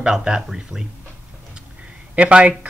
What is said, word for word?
about that briefly. If I